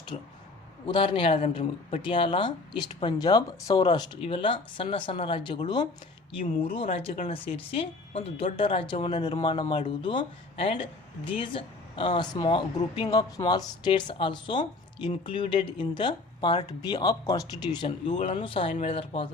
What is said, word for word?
ಉದಾಹರಣೆ ಹೇಳಿದೆನು ರೀ ನಿಮಗೆ, ಪಟಿಯಾಲ, ಈಸ್ಟ್ ಪಂಜಾಬ್, ಸೌರಾಷ್ಟ್ರ ಇವೆಲ್ಲ ಸಣ್ಣ ಸಣ್ಣ ರಾಜ್ಯಗಳು. ಈ ಮೂರು ರಾಜ್ಯಗಳನ್ನ ಸೇರಿಸಿ ಒಂದು ದೊಡ್ಡ ರಾಜ್ಯವನ್ನು ನಿರ್ಮಾಣ ಮಾಡುವುದು. And these ಸ್ಮಾ grouping of small States also included in the part B of constitution. ಇವುಗಳನ್ನು ಸಹ ಏನು ಮಾಡಿದಾರಪ್ಪ